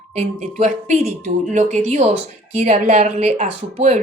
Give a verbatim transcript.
en tu espíritu lo que Dios quiere hablarle a su pueblo.